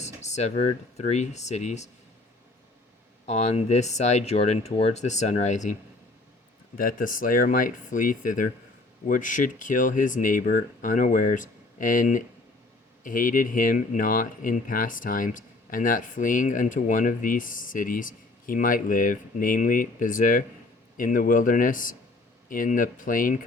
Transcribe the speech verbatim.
severed three cities on this side Jordan towards the sunrising, that the slayer might flee thither, which should kill his neighbor unawares, and hated him not in past times, and that fleeing unto one of these cities he might live, namely Bezer, in the wilderness, in the plain